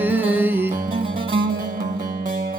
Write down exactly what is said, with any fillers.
(no speech)